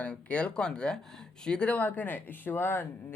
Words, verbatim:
ಕೇಳ್ಕೊಂಡ್ರೆ ಶೀಘ್ರವಾಗಿಯೇ Shiva